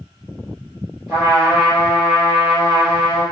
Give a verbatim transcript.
(no speech)